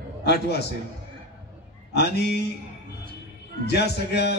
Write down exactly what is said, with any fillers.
आठवा असेल. आणि ज्या सगळ्या